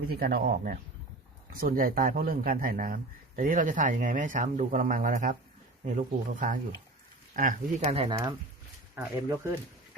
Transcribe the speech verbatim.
วิธีการเอาออกเนี่ยส่วนใหญ่ตายเพราะเรื่องการถ่ายน้ำแต่นี้เราจะถ่ายยังไงไม่ให้ช้ำดูกระมังแล้วนะครับนี่ลูกปูเขาค้างอยู่อ่ะวิธีการถ่ายน้ำอ่ะเอ็มยกขึ้น